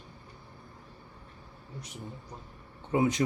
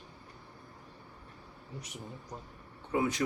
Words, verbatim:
혹시 모르겠고. 그러면 지금